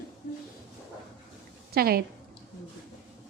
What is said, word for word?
Sakit?